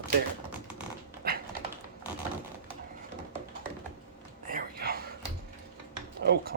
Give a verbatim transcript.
There. There we go. Oh, come